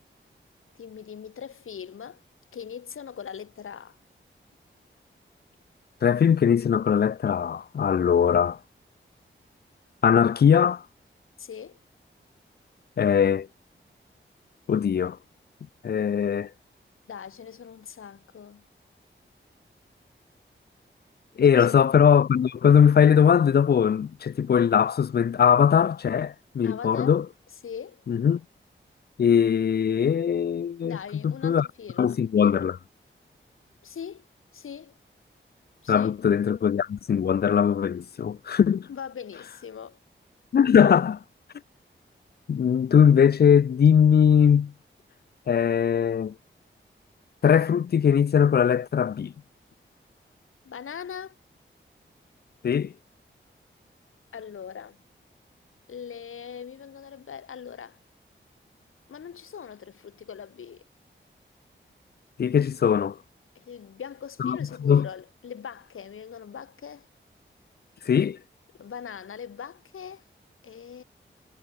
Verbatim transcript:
Dimmi, dimmi tre film che iniziano con la lettera A. Tre film che iniziano con la lettera A. Allora, Anarchia, Sì? eh, oddio, eh, Dai, ce ne sono un sacco. e lo so, però quando, quando mi fai le domande dopo c'è tipo il lapsus ment- Avatar, c'è, mi Avatar? ricordo. Sì? Mhm. E Dai, un altro film. Alice in Wonderland. Sì? Sì? Me la Sì? butto dentro così, Alice in Wonderland, benissimo. Va benissimo. Mm, Tu invece dimmi eh, tre frutti che iniziano con la lettera B. Banana? Sì? Allora, le... mi vengono le belle... Allora, ma non ci sono tre frutti con la B. Sì che ci sono. Il biancospino Sono- sicuro. sono- Le bacche, mi vengono bacche? Sì? Banana, le bacche e...